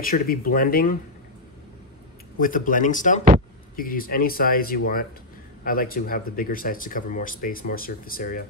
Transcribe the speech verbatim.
Make sure to be blending with the blending stump. You can use any size you want. I like to have the bigger size to cover more space, more surface area.